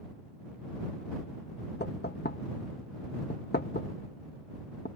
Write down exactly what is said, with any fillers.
(no speech)